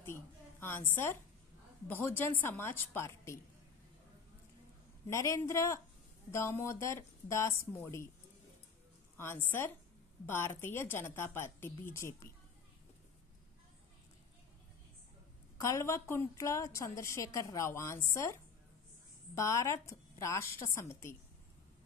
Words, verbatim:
Answer Bahujan Samaj party. Narendra Damodar Das Modi, answer Bharatiya Janata party BJP. कल्वकुंट्ला Chandrashekhar Rao, answer Bharat राष्ट्र समिति।